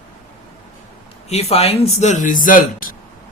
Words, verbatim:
He finds the result.